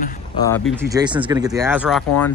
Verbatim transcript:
Uh, B B T Jason's gonna get the ASRock one.